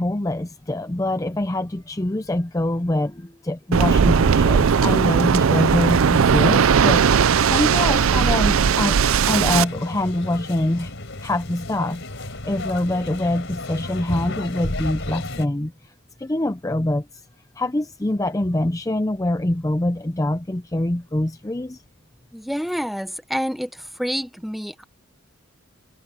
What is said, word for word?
whole list, but if I had to choose, I'd go with the watching videos. I know the order is weird, but somehow I kind of end up hand watching half the stuff. A robot with precision hand would be blessing. Speaking of robots, have you seen that invention where a robot dog can carry groceries? Yes, and it freaked me